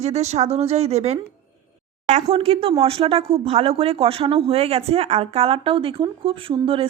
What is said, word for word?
নিজেদের স্বাদ অনুযায়ী দেবেন। এখন কিন্তু মশলাটা খুব ভালো করে কষানো হয়ে গেছে আর কালারটাও দেখুন খুব সুন্দর